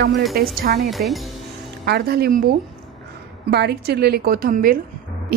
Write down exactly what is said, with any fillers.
त्यामुळे टेस्ट छान येते। अर्धा लिंबू, बारीक चिरलेली कोथिंबीर,